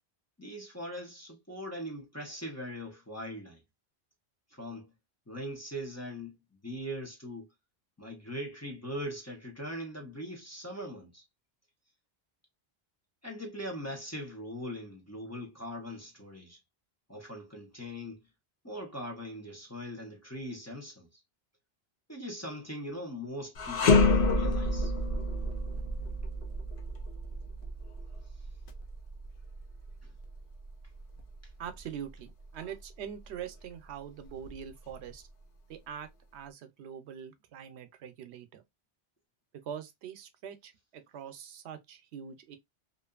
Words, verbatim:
These forests support an impressive array of wildlife, from lynxes and bears to migratory birds that return in the brief summer months, and they play a massive role in global carbon storage, often containing more carbon in their soil than the trees themselves, which is something you know most people don't realize. Absolutely. And it's interesting how the boreal forests they act as a global climate regulator because they stretch across such huge a-